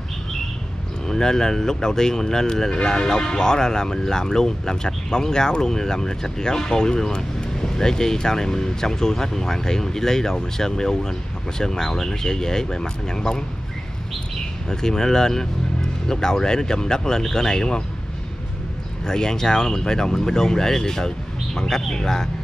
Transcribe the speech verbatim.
Mình nên là lúc đầu tiên mình nên là, là lột vỏ ra là mình làm luôn, làm sạch bóng gáo luôn, làm sạch gáo khô luôn, để chi sau này mình xong xuôi hết, mình hoàn thiện, mình chỉ lấy đồ mình sơn bê u lên hoặc là sơn màu lên, nó sẽ dễ, bề mặt nó nhẵn bóng. Rồi khi mà nó lên, lúc đầu để nó chùm đất lên cỡ này đúng không, thời gian sau mình phải đầu mình mới đôn để lên từ từ bằng cách là